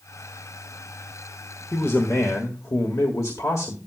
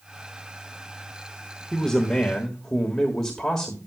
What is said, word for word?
He was a man whom it was possible